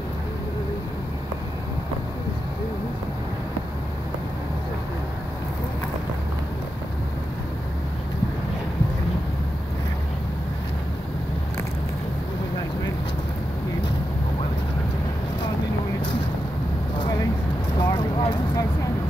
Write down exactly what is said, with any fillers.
Well, he's starving.